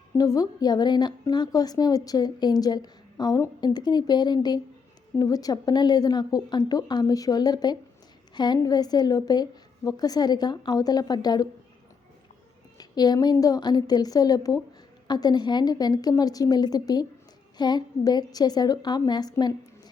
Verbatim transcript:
నువ్వు ఎవరైనా నా కోసమే వచ్చే ఏంజల్. అవును, ఇంతకీ నీ పేరేంటి? నువ్వు చెప్పనే లేదు నాకు అంటూ ఆమె షోల్డర్పై హ్యాండ్ వేసే లోపే ఒక్కసారిగా అవతల పడ్డాడు. ఏమైందో అని తెలిసేలోపు అతని హ్యాండ్ వెనక్కి మర్చి మెలితిప్పి హ్యాండ్ బ్రేక్ చేశాడు ఆ మాస్క్ మ్యాన్.